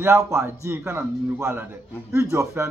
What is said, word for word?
ya kwa ji kana ni wala de. I jo